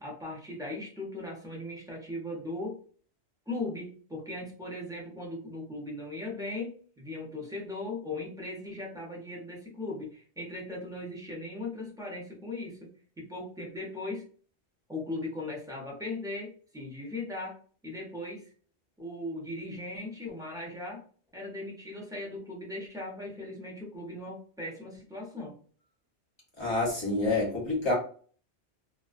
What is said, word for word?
a partir da estruturação administrativa do clube, porque antes, por exemplo, quando no clube não ia bem, vinha um torcedor ou empresa e injetava dinheiro desse clube. Entretanto, não existia nenhuma transparência com isso. E pouco tempo depois, o clube começava a perder, se endividar, e depois o dirigente, o Marajá, era demitido ou saía do clube e deixava, infelizmente, o clube numa péssima situação. Ah, sim, é complicado.